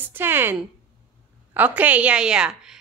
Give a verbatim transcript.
ten. Okay, yeah, yeah.